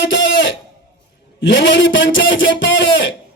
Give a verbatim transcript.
ఎవరు పంచాయతీ చెప్పాలి.